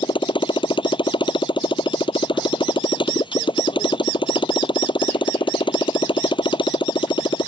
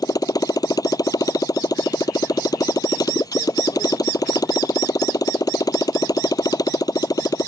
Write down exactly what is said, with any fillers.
(no speech)